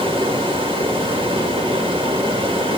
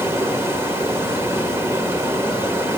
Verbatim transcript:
(no speech)